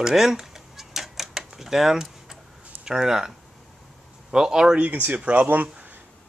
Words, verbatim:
Put it in, put it down, turn it on. Well, already you can see a problem.